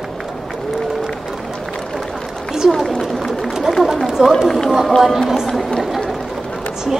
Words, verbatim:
以上で花束の贈呈を終わります。支援